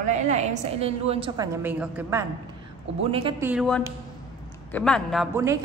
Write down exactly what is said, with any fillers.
Có lẽ là em sẽ lên luôn cho cả nhà mình ở cái bản của Bugatti luôn. Cái bản uh, Bugatti